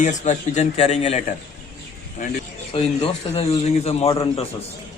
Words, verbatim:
Years back, pigeon carrying a letter. And so in those days, they are using is a modern dresses.